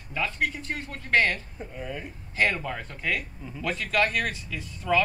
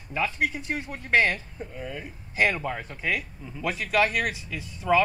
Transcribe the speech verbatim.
Not to be confused with your band. All right. Handlebars, okay? Mm-hmm. What you've got here is, is throttle.